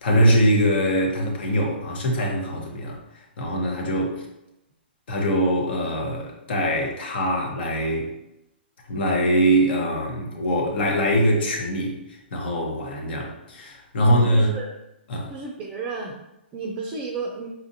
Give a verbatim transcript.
他认识一个他的朋友，然后身材很好，怎么样？然后呢，他就他就呃带他来来呃我来来一个群里，然后玩这样，然后呢，是就呃是别人，你不是一个你